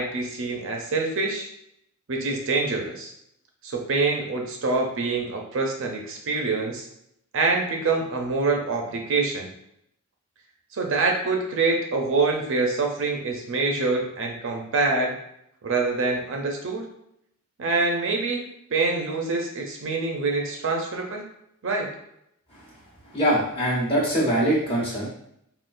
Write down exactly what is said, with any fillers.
might be seen as selfish, which is dangerous. So, pain would stop being a personal experience and become a moral obligation. So, that could create a world where suffering is measured and compared rather than understood. And maybe pain loses its meaning when it's transferable, right? Yeah, and that's a valid concern.